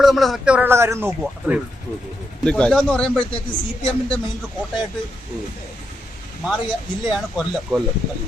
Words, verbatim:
നമ്മൾ വ്യക്തിപരമുള്ള കാര്യം നോക്കുക, അത്രേ ഉള്ളൂ. കൊല്ലം എന്ന് പറയുമ്പോഴത്തേക്ക് സി പി എമ്മിന്റെ മെയിൻ കോട്ടയായിട്ട് മാറിയ ജില്ലയാണ് കൊല്ലം. കൊല്ലം